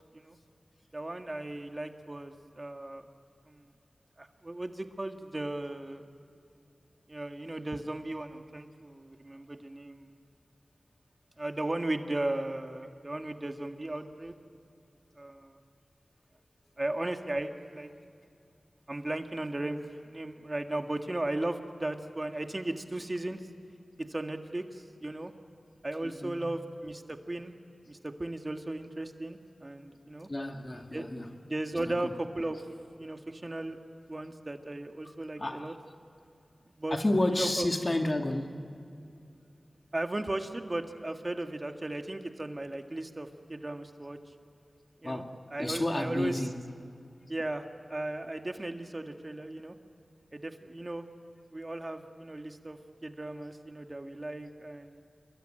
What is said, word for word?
you know, the one I liked was uh, um, ah, what- what's it called? The yeah, you know, the zombie one. I'm trying to remember the name. Uh, the one with the the one with the zombie outbreak. Uh, I, honestly, I like. I'm blanking on the name, name right now, but you know, I love that one. I think it's two seasons. It's on Netflix. You know, I also loved mister Queen. mister Queen is also interesting, and you know, Yeah, yeah, yeah, there- yeah. there's other Mr. couple of you know fictional ones that I also liked a lot. Ah, have you But you watched know, Six Flying for, Dragon? I haven't watched it, but I've heard of it actually. I think it's on my like list of K dramas to watch. You know, Wow, I it's so al- I always amazing. yeah, I, I definitely saw the trailer. You know, I def you know we all have you know list of K dramas you know that we like, and